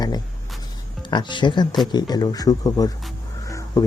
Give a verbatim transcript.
আর সেখান থেকে এলো সুখবর।